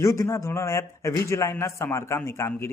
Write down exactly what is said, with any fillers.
યુદ્ધના ધોરણે વીજ લાઇનના સમારકામની કામગીરી